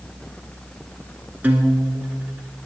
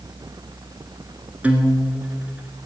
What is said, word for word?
(no speech)